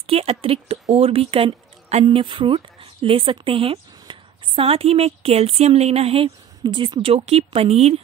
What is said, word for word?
इसके अतिरिक्त और भी कई अन्य फ्रूट ले सकते हैं। साथ ही में कैल्शियम लेना है जिस जो कि पनीर